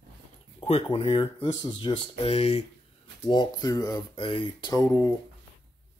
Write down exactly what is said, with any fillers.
quick one here. This is just a walkthrough of a total